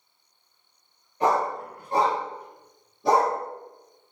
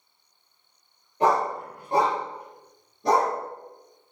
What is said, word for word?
(no speech)